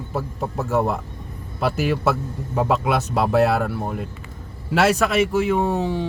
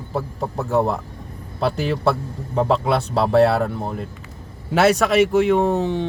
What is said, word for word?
pagpapagawa. Pati yung pagbabaklas, babayaran mo ulit. Naisakay ko yung